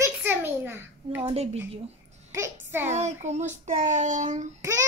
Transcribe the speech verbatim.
Pizza Mina. No, ada video. Pizza. Hi, kumusta?